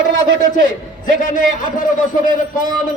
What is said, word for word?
ঘটনা ঘটেছে যেখানে আঠারো বছরের কম